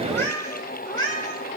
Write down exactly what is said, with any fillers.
(no speech)